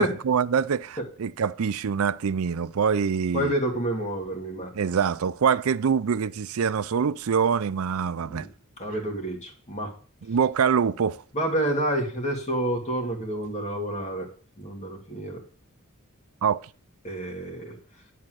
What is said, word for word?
comandante e capisci un attimino. Poi Poi vedo come muovermi, ma esatto, ho qualche dubbio che ci siano soluzioni, ma vabbè. la vedo grigia. Ma Bocca al lupo. vabbè, dai, adesso torno che devo andare a lavorare, devo andare a finire. Ok. E